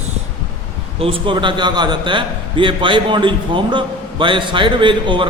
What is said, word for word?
तो उसको बेटा क्या कहा जाता है, ये pi bond is formed by side veg over